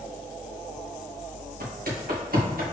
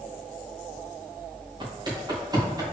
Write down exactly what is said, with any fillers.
(no speech)